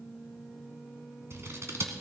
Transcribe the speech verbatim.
(no speech)